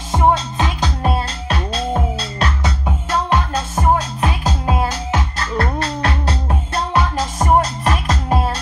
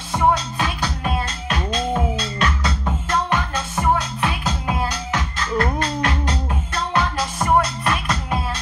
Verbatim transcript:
short dick man. Ooh. Don't want no short dick man. Ooh. Don't want no short dick man.